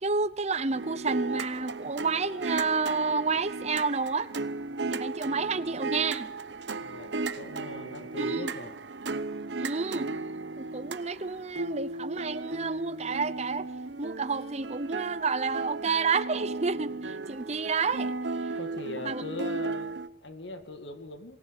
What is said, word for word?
Chứ cái loại mà cushion mà của Y ích eo đồ á thì phải triệu mấy, hai triệu nha. Ừ. Ừ. Cũng nói chung mỹ phẩm mà anh mua cả cả mua cả hộp thì cũng gọi là ok đấy. Chịu chi đấy. Có thể cứ anh nghĩ là cứ ướm ướm